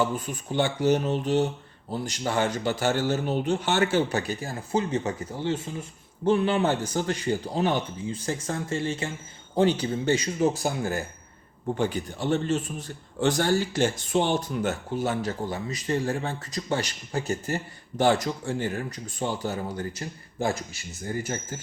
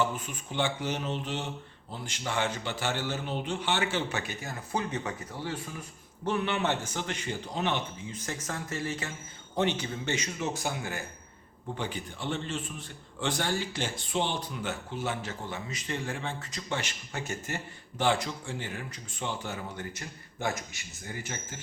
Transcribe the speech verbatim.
kablosuz kulaklığın olduğu, onun dışında harici bataryaların olduğu harika bir paket. Yani full bir paket alıyorsunuz. Bunun normalde satış fiyatı on altı bin yüz seksen TL iken on iki bin beş yüz doksan liraya bu paketi alabiliyorsunuz. Özellikle su altında kullanacak olan müşterilere ben küçük başlıklı paketi daha çok öneririm. Çünkü su altı aramaları için daha çok işinize yarayacaktır.